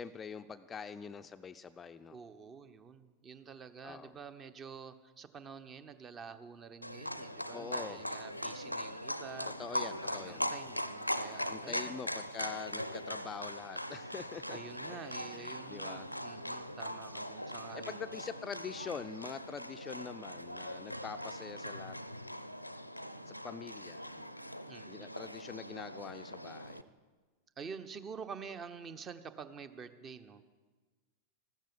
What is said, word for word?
Siyempre yung pagkain niyo ng sabay-sabay 'no? Oo, yun. Yun talaga, 'di Oo. ba medyo sa panahon ngayon naglalaho na rin ngayon, eh, 'di ba? Oo. Dahil nga busy na yung iba, Totoo yan, wala totoo yan. ng time, eh, 'no? Kaya Hintayin mo ayun. pagka nagkatrabaho lahat. Ayun nga, eh, ayun 'Di nga. ba? Mm, tama ka dun, Eh, sang-ayon ako. pagdating sa tradisyon, mga tradisyon naman na nagpapasaya sa lahat, sa pamilya 'no, gina Mm. tradisyon na ginagawa niyo sa bahay? Ayun, siguro kami ang minsan kapag may birthday 'no